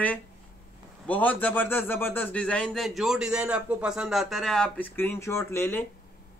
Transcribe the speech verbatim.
बहुत जबरदस्त जबरदस्त डिजाइन है। जो डिजाइन आपको पसंद आता रहे आप स्क्रीनशॉट ले लें